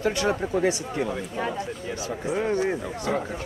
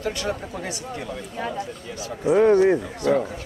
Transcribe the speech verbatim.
Trčala preko deset kilometara. E, vidi.